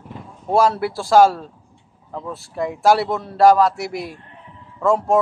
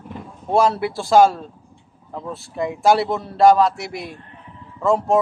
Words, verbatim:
Juan Bitosal, tapos kay Talibon Dama T V, Romford